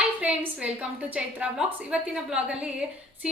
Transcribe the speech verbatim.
Hi friends, welcome to Chaitra blogs. ಇವತ್ತಿನ ಬ್ಲಾಗಲ್ಲಿ